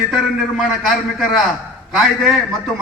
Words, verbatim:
ಇತರ ನಿರ್ಮಾಣ ಕಾರ್ಮಿಕರ ಕಾಯ್ದೆ ಮತ್ತು